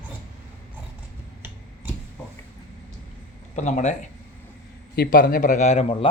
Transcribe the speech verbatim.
okay, അപ്പം നമ്മുടെ ഈ പറഞ്ഞ പ്രകാരമുള്ള